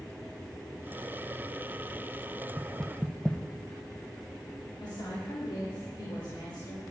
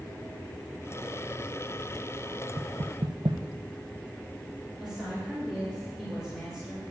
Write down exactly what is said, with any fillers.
Aside from this, he was master